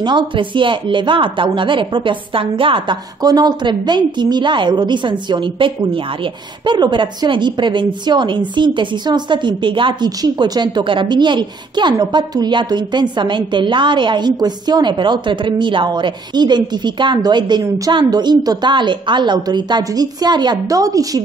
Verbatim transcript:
Inoltre si è levata una vera e propria stangata con oltre ventimila euro di sanzioni pecuniarie. Per l'operazione di prevenzione, in sintesi, sono stati impiegati cinquecento carabinieri che hanno pattugliato intensamente l'area in questione per oltre tremila ore, identificando e denunciando in totale all'autorità giudiziaria dodici